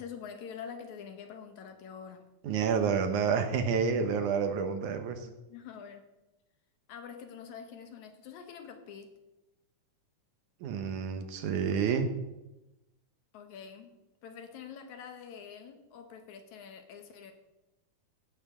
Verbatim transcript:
Se supone que yo era la que te tenía que preguntar a ti ahora. Mierda, ¿verdad? De verdad, le pregunta después. A ver. Ah, pero es que tú no sabes quiénes son estos. ¿Tú sabes quién es Brad Pitt? Mm, sí. Ok. ¿Prefieres tener la cara de él o prefieres tener el cerebro?